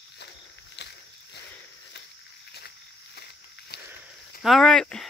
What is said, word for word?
All right,